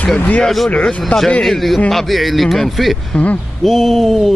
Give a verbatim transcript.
ديالو العشب الطبيعي الطبيعي اللي كان فيه و